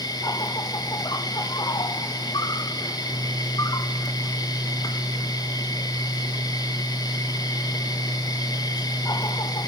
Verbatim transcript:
(no speech)